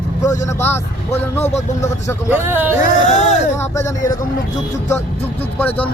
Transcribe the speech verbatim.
প্রয়োজনে বাস প্রয়োজনে নৌপথ বন্ধ করতে সক্ষম হবে এবং আপনারা জানেন এরকম যুগ যুগ যুগ যুগ পরে জন্ম